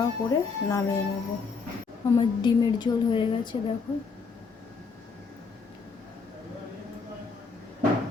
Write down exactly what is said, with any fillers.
করে নামিয়ে নেব। আমার ডিমের ঝোল হয়ে গেছে, দেখো।